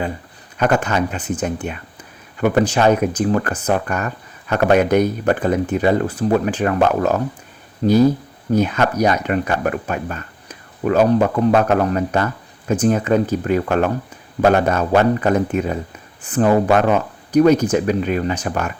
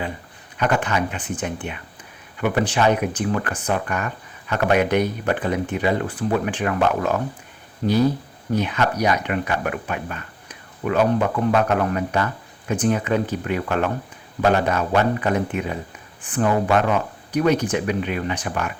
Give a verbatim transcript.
Hakathan kasih jantia. Haba pensyai ke jingmut ke sarkar. Hakabayadai bat kalantiral usumbut menterang ba ulong. Ngi ngi hap ya rengkat berupai ba. Ulong bakumba kalong menta. Kejingnya keren ki beriu kalong. Balada wan kalantiral. Sengau barok. Kiwai kijak benriu nasabar